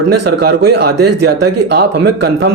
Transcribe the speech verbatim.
ने सरकार को ये आदेश दिया था कि आप हमें कंफर्म